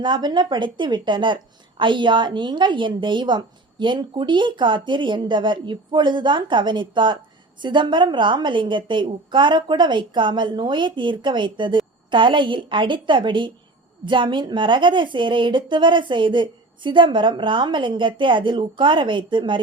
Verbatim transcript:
சின்னாபின்னப்படுத்தி விட்டனர். ஐயா, நீங்கள் என் தெய்வம், என் குடியை காத்தீர் என்றவர் இப்பொழுதுதான் கவனித்தார். சிதம்பரம் ராமலிங்கத்தை உட்காரக்கூட வைக்காமல் நோயை தீர்க்க வைத்தது. தலையில் அடித்தபடி ஜமீன் மரகத சேரை எடுத்து வர செய்து சிதம்பரம் ராமலிங்கத்தை அதில் உட்கார வைத்து மறி